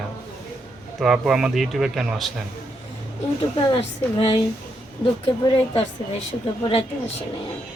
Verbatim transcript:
তো আপু আমাদের ইউটিউবে কেন আসলেন? ইউটিউবে আসছি ভাই দুঃখে পড়াইতে আসছি ভাই, সুখে পড়াইতে আসি না।